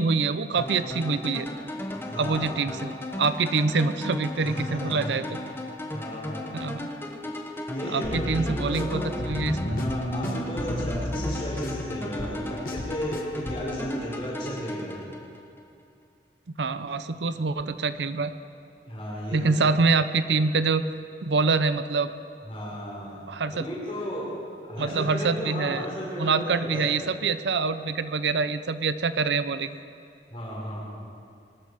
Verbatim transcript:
हुई है वो काफ़ी अच्छी हुई हुई है अपोजिट टीम से, आपकी टीम से मतलब एक तरीके से बोला जाए तो आपकी टीम से बॉलिंग बहुत अच्छी हुई है इसमें। हाँ आशुतोष बहुत अच्छा खेल रहा है, लेकिन साथ में आपकी टीम के जो बॉलर है मतलब हर्षद मतलब हर्षद भी है, मुनादकट भी है, ये सब भी अच्छा आउट विकेट वगैरह ये सब भी अच्छा कर रहे हैं बॉलिंग। हाँ हाँ